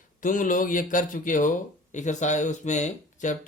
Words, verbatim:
तुम लोग ये कर चुके हो एक्सरसाइज उसमें चैप्टर